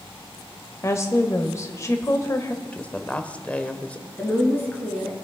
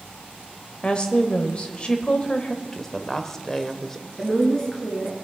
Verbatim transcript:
As they rose, she pulled her hair. It was the last day of his. Emily was clear.